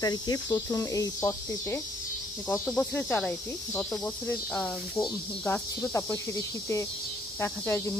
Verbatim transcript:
তারিখে প্রথম এই পটটিতে গত বছরের চারা, এটি গত বছরের গাছ ছিল, তারপর সেটি শীতে দেখা যায় যে